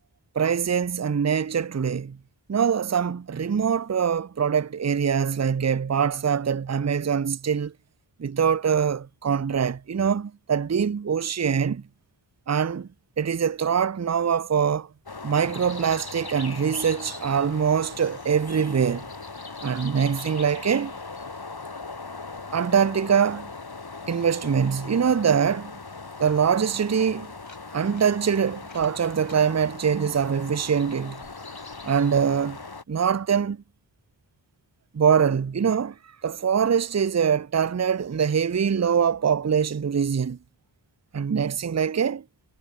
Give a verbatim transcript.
presence and nature today. You know, some remote uh, product areas like uh, parts of that Amazon still without a contract. You know, the deep ocean, and it is a thought now of uh, microplastic and research almost everywhere. And next thing like a Antarctica investments. You know that the largest city untouched touch of the climate changes of efficient it and uh, northern Boreal. You know the forest is uh, turned in the heavy lower population to region and next thing like a